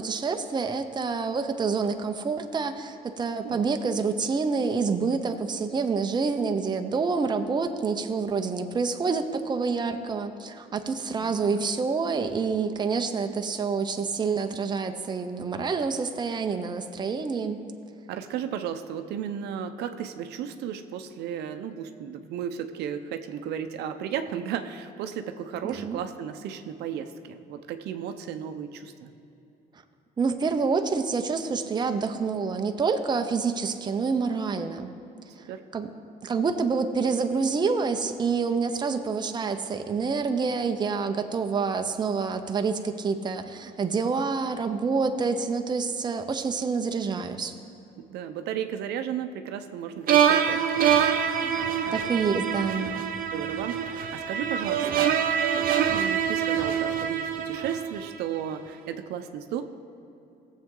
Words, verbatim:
Путешествие – это выход из зоны комфорта, это побег из рутины, из быта повседневной жизни, где дом, работа, ничего вроде не происходит такого яркого, а тут сразу и все, и, конечно, это все очень сильно отражается и на моральном состоянии, на настроении. А расскажи, пожалуйста, вот именно как ты себя чувствуешь после, ну, пусть мы все-таки хотим говорить о приятном, да, после такой хорошей, Мгм. классной, насыщенной поездки? Вот какие эмоции, новые чувства? Ну, в первую очередь я чувствую, что я отдохнула не только физически, но и морально. Супер. Как, как будто бы вот перезагрузилась, и у меня сразу повышается энергия, я готова снова творить какие-то дела, работать, ну, то есть э, очень сильно заряжаюсь. Да, батарейка заряжена, прекрасно можно чувствовать дальше. Так и есть, да. Здорово. А скажи, пожалуйста, м, ты сказала, да, что любишь путешествия, что это классный сдоб,